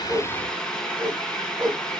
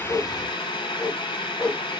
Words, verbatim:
(no speech)